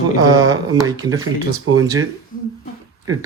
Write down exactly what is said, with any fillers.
മൈക്കിൻ്റെ filter sponge ഇട്ട്